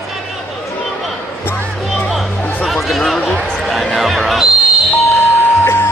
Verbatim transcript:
fucking nervous. I know, bro.